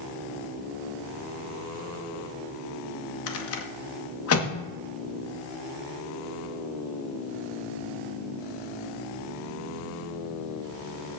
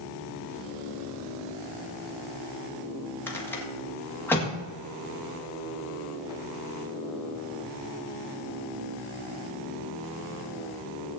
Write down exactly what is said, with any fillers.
(no speech)